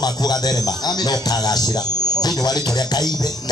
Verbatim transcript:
makugaderema no tagacira thini wa rito ria Ngai.